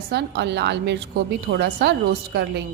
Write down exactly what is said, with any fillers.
लहसुन और लाल मिर्च को भी थोड़ा सा रोस्ट कर लेंगे।